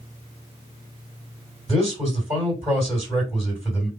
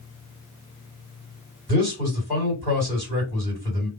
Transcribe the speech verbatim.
This was the final process requisite for the